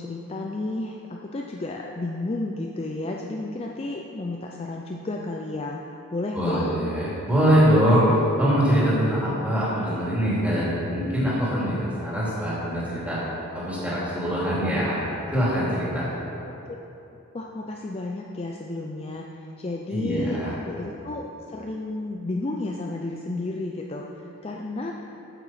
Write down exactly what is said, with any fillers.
cerita nih, aku tuh juga bingung gitu ya. Jadi mungkin nanti mau minta saran juga kali ya. Boleh nggak? Boleh, boleh dong. Kamu mau cerita tentang apa? Aku dengerin nih, dan mungkin aku akan memberikan saran setelah dengar cerita kamu secara keseluruhan ya. Silahkan cerita. Oke. Wah, makasih banyak ya sebelumnya. Jadi Iya. aku itu tuh sering bingung ya sama diri sendiri gitu. Karena